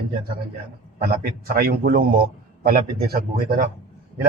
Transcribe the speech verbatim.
Diyan sa kanya, palapit. Saka yung gulong mo, palapit din sa guhit, ano?